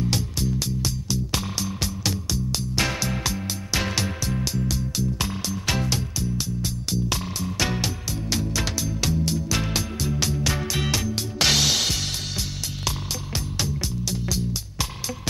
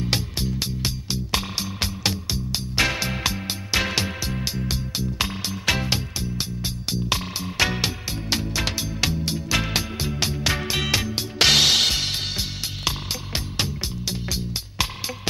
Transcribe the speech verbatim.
(no speech)